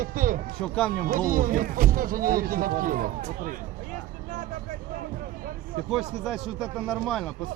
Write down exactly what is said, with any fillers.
Що камнем в голову. Пошкодження, які навкіло. Ти хочеш сказати, що це нормально?